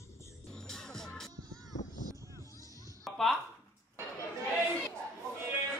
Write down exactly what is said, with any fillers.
Papa? Hey.